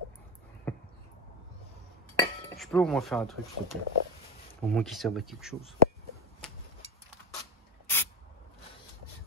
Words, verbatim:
Je peux au moins faire un truc, s'il te plaît. Au moins qu'il serve à quelque chose.